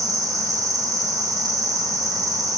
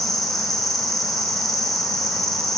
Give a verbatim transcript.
(no speech)